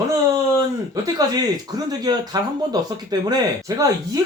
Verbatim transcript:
저는 여태까지 그런 적이 단 한 번도 없었기 때문에 제가 이해